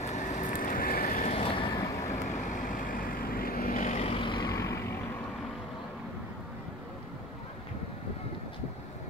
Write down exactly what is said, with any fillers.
(no speech)